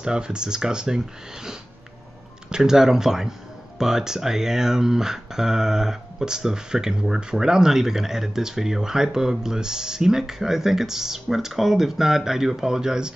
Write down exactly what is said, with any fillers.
stuff. It's disgusting. Turns out I'm fine. But I am, uh, what's the freaking word for it? I'm not even going to edit this video. Hypoglycemic, I think it's what it's called. If not, I do apologize.